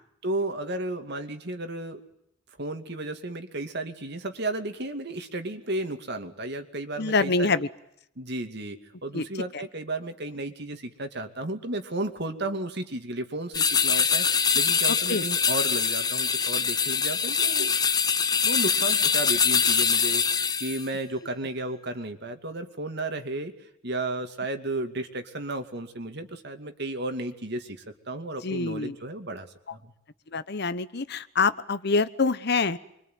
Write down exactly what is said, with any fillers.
तो अगर मान लीजिए अगर फ़ोन की वज़ह से मेरी कई सारी चीज़ें सबसे ज़्यादा देखिए मेरी स्टडी पे नुकसान होता है या कई बार मैं कई लर्निंग सारी हैबिट्स। जी, जी। और जी, दूसरी बात ठीक है। क्या है कई बार मैं कई नई चीज़ें सीखना चाहता हूँ, तो मैं फ़ोन खोलता हूँ उसी चीज़ के लिए, फ़ोन से सीखना होता है, लेकिन क्या होता है ओके। मैं कहीं और लग जाता हूँ, कुछ और देखने लग जाता हूँ, तो वो नुकसान पहुँचा देती हैं चीज़ें मुझे कि मैं जो करने गया वो कर नहीं पाया। तो अगर फ़ोन ना रहे या शायद डिस्ट्रैक्शन ना हो फ़ोन से मुझे, तो शायद मैं कई और नई चीज़ें सीख सकता हूँ और अपनी नॉलेज जी, जो है वो बढ़ा सकता हूँ। अच्छी बात है यानी कि आप अवेयर तो हैं,